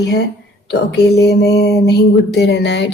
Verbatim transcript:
है तो अकेले में नहीं घुटते रहना है।